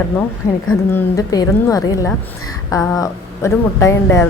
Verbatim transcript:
എനിക്കതിൻ്റെ പേരൊന്നും അറിയില്ല. ഒരു മുട്ടായി ഉണ്ടായിരുന്നു.